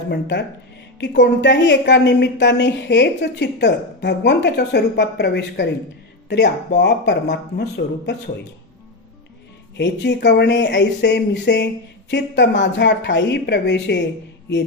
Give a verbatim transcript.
म्हणतात की कोणत्याही एका निमित्ताने हेच चित्त भगवंताच्या स्वरूपात प्रवेश करेल तरी आपोआप परमात्म स्वरूपच होईल. हेची कवणे ऐसे मिसे चित्त माझा ठाई प्रवेशे